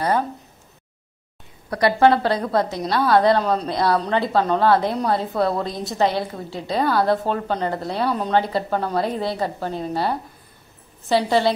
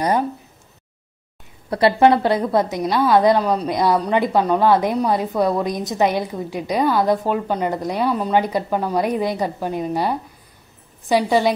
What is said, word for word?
இப்போ கட் பண்ண பிறகு பார்த்தீங்கன்னா அதை நம்ம முன்னாடி பண்ணோம்ல அதே மாதிரி ஒரு இன்ச்சு தையலுக்கு விட்டுட்டு அதை ஃபோல்ட் பண்ண இடத்துலையும் நம்ம முன்னாடி கட் பண்ண மாதிரி இதையும் கட் பண்ணிடுங்க. சென்டர்லையும்